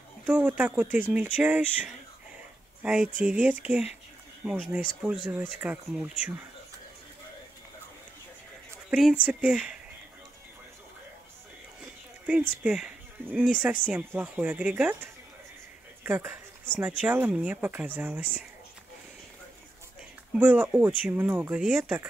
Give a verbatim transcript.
то вот так вот измельчаешь, а эти ветки можно использовать как мульчу. В принципе, в принципе, не совсем плохой агрегат, как сначала мне показалось. Было очень много веток,